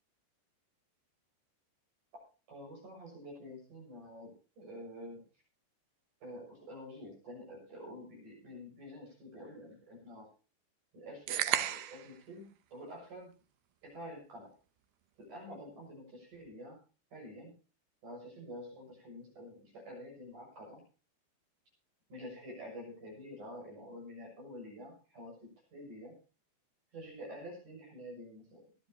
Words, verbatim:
آه، بصراحة صديقي ياسين، آه، آه، آه، أنا أجيب أن أبدأ ب- ب- بجانب بعيد أنه الأجهزة التي أو الأفراد إطار القلق. الآن معظم الأنظمة التشفيرية حاليا تعتمد على صعوبة حل مسألة مسائل معقدة، مثل تحليل الأعداد الكبيرة ومن الأولية الحواسب التقليدية. تحتاج إلى آلات لحل هذه المسائل.